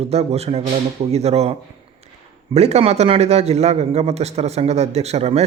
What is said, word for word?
ವಿರುದ್ಧ ಘೋಷಣೆಗಳನ್ನು ಕೂಗಿದರು. ಬಳಿಕ ಮಾತನಾಡಿದ ಜಿಲ್ಲಾ ಗಂಗಾಮತಸ್ಥರ ಸಂಘದ ಅಧ್ಯಕ್ಷ ರಮೇಶ್